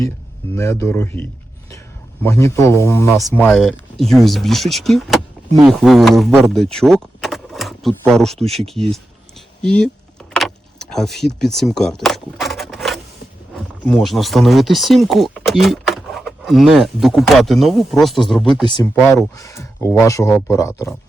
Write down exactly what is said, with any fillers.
недорогий. Магнітола у нас має ю ес бі-шечки. Ми їх вивели в бардачок. Тут пару штучок є. І вхід під сім-карточку. Можна встановити сімку і не докупати нову, просто зробити сім-пару у вашого оператора.